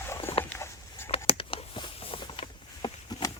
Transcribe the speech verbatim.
(no speech)